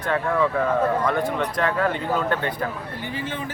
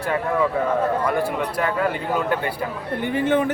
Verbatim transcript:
వచ్చాక ఒక ఆలోచనలు వచ్చాక లివింగ్లో ఉంటే బెస్ట్ అన్నమాట. లివింగ్లో ఉంటే